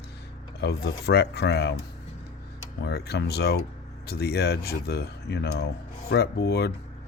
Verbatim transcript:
of the fret crown, where it comes out to the edge of the, you know, fretboard,